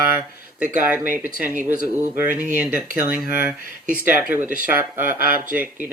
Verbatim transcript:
The guy made pretend he was an Uber and he ended up killing her. He stabbed her with a sharp uh, object, you know.